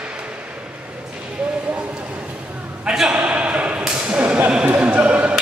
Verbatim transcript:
앉아!